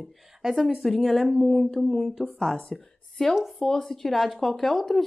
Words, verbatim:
Essa misturinha ela é muito, muito fácil. Se eu fosse tirar de qualquer outro